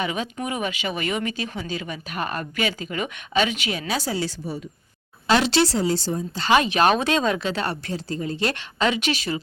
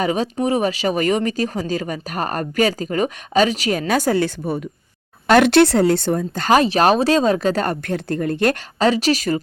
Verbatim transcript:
ಅರವತ್ಮೂರು ವರ್ಷ ವಯೋಮಿತಿ ಹೊಂದಿರುವಂತಹ ಅಭ್ಯರ್ಥಿಗಳು ಅರ್ಜಿಯನ್ನ ಸಲ್ಲಿಸಬಹುದು. ಅರ್ಜಿ ಸಲ್ಲಿಸುವಂತಹ ಯಾವುದೇ ವರ್ಗದ ಅಭ್ಯರ್ಥಿಗಳಿಗೆ ಅರ್ಜಿ ಶುಲ್ಕ